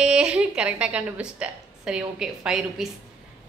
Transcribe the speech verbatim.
கரெக்டாக கண்டுபிடிச்சிட்டேன். சரி, ஓகே, ஃபைவ் ருபீஸ்.